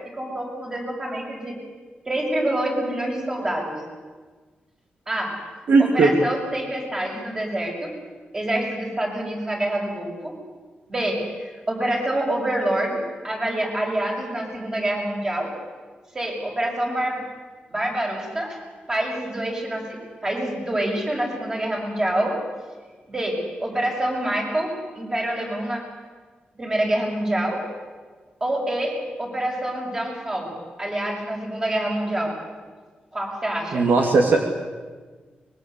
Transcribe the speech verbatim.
que contou com o deslocamento de três vírgula oito milhões de soldados. A. Operação Tempestade no deserto. Exército dos Estados Unidos na Guerra do Golfo. B. Operação Overlord, aliados na Segunda Guerra Mundial. C. Operação Bar Barbarossa, países do, eixo na, países do eixo na Segunda Guerra Mundial. D. Operação Michael, Império Alemão na Primeira Guerra Mundial. Ou E. Operação Downfall, aliados na Segunda Guerra Mundial. Qual que você acha? Nossa, essa...